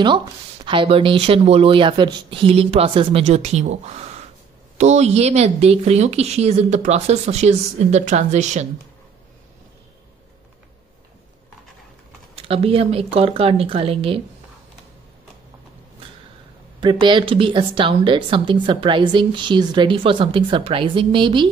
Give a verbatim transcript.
You know hibernation बोलो या फिर हीलिंग प्रोसेस में जो थी वो। तो ये मैं देख रही हूँ कि she is in the process, she is in the transition. अभी हम एक और कार्ड निकालेंगे। Prepare to be astounded, something surprising. She is ready for something surprising maybe.